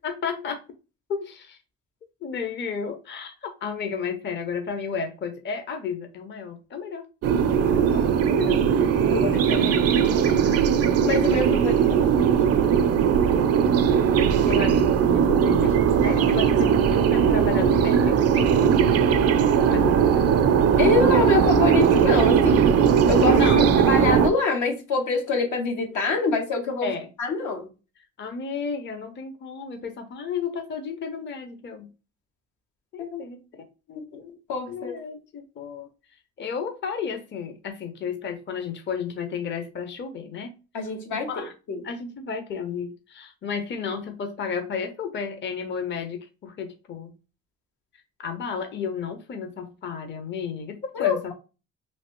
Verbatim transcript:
Neguinho. Amiga, mas sério, agora pra mim o Epcot é a Visa, é o maior, é o melhor. Mas o meu eu acho que vai trabalhar no ele não é o meu favorito, não, assim. Eu gosto de ter trabalhado lá, mas se for pra eu escolher pra visitar, não vai ser o que eu vou É. visitar, não. Amiga, não tem como. E o pessoal fala, ai, eu vou passar o dia inteiro no médico. Eu, Força. é, tipo, eu faria assim, assim, que eu espero que quando a gente for, a gente vai ter ingresso pra chover, né? A gente vai ter, sim. A gente vai ter, amiga. Mas se não, se eu fosse pagar, eu faria super Animal e Magic, porque, tipo, a bala. E eu não fui no safari, amiga. Você foi no safari?